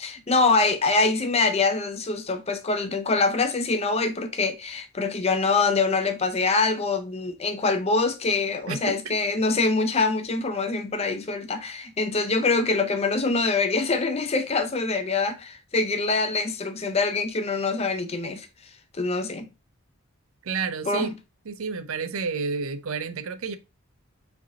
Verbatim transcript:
No, ahí, ahí sí me daría susto, pues con, con la frase sí no voy porque, porque yo no, donde a uno le pase algo, mm, en cuál bosque, o sea, es que no sé, mucha, mucha información por ahí suelta. Entonces yo creo que lo que menos uno debería hacer en ese caso sería seguir la, la instrucción de alguien que uno no sabe ni quién es. Entonces no sé. Claro, Por- sí, sí, sí, me parece coherente. Creo que yo